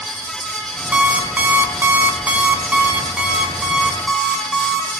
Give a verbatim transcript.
(no speech)